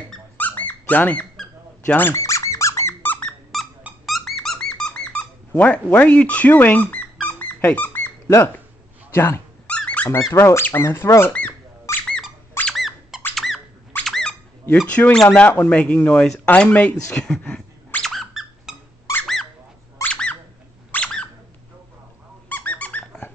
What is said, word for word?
Johnny, Johnny. Why, why are you chewing? Hey, look, Johnny. I'm gonna throw it. I'm gonna throw it. You're chewing on that one, making noise. I'm making.